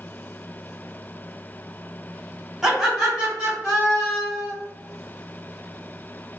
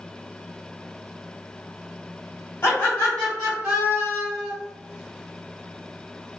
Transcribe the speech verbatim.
(no speech)